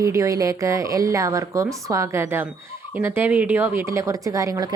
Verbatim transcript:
വീഡിയോയിലേക്ക് എല്ലാവർക്കും സ്വാഗതം. ഇന്നത്തെ വീഡിയോ വീട്ടിലെ കുറച്ച് കാര്യങ്ങളൊക്കെ